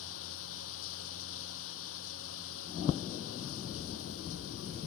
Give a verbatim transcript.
(no speech)